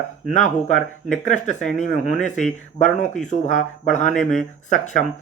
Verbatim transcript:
न होकर निकृष्ट श्रेणी में होने से वर्णों की शोभा बढ़ाने में सक्षम